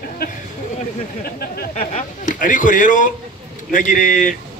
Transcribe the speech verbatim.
ariko rero nagire